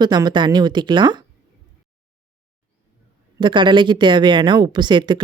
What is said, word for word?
இப்போ நம்ம தண்ணி ஊற்றிக்கலாம். இந்த கடலைக்கு தேவையான உப்பு சேர்த்துக்கலாம்.